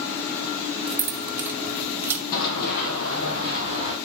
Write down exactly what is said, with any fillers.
(no speech)